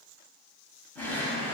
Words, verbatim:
(no speech)